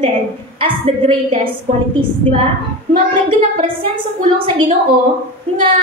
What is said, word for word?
as the greatest qualities, di ba? Nga presence sa pulong sa Ginoo nga